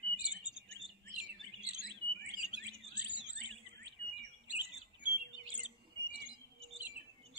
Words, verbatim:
(no speech)